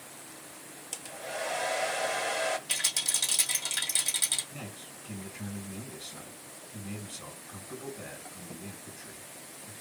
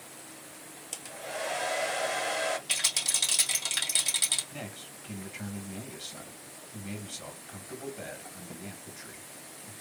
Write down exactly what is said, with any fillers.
Next came the turn of the youngest son, who made himself a comfortable bed under the apple tree, and